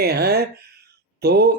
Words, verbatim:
हैं तो